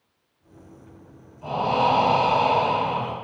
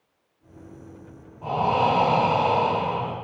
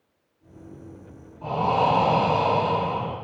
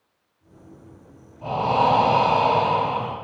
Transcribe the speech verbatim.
(no speech)